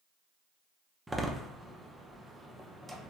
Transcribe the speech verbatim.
(no speech)